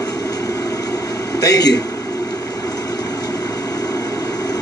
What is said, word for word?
Thank you.